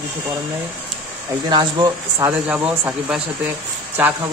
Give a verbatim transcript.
কিছু করার নেই। একদিন আসবো, সাথে যাবো, সাকিব ভাইয়ের সাথে চা খাবো।